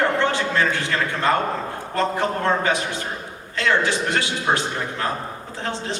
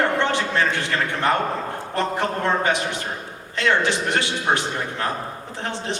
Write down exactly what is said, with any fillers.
Our project manager is going to come out and walk a couple of our investors through. Hey, our dispositions person is going to come out. What the hell's a disposition?